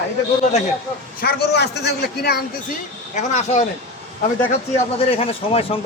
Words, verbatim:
এটা গরু দেখেন, ষাঁড় গরু আসতে যেগুলো কিনে আনতেছি এখন আসা হয় না। আমি দেখাচ্ছি আপনাদের এখানে সময় সংকট।